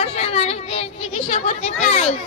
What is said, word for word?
মানুষদের চিকিৎসা করতে চাই।